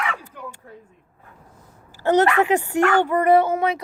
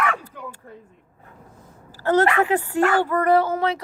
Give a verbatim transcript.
He's going crazy. It looks like a seal, Berta. Oh my god.